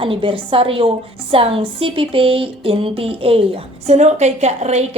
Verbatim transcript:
anibersaryo sang C P P N P A. Suno kay ka Ray